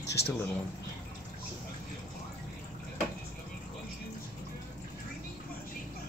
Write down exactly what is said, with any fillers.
Just a little one.